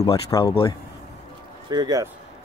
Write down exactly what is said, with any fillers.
much probably. Take a guess.